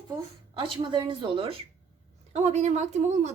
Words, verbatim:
puf açmalarınız olur. Ama benim vaktim olmadı.